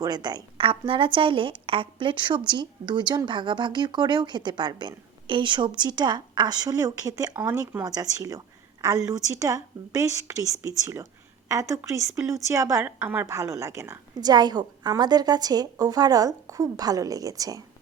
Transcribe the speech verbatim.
করে দেয়। আপনারা চাইলে এক প্লেট সবজি দুজন ভাগাভাগি করেও খেতে পারবেন। এই সবজিটা আসলেও খেতে অনেক মজা ছিল, আর লুচিটা বেশ ক্রিস্পি ছিল। এত ক্রিস্পি লুচি আবার আমার ভালো লাগে না। যাই হোক, আমাদের কাছে ওভারঅল খুব ভালো লেগেছে।